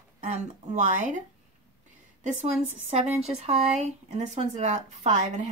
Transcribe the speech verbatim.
um, wide. This one's seven inches high, and this one's about five and a half